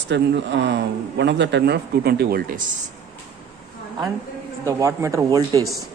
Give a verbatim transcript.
terminal, uh, one of the terminal of two twenty voltage, and the wattmeter voltage